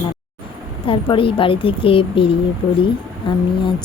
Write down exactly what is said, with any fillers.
তারপরেই বাড়ি থেকে বেরিয়ে পড়ি আমি আর